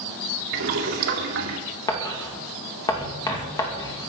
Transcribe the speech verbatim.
(no speech)